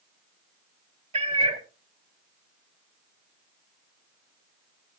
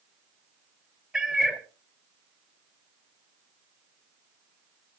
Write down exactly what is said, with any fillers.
(no speech)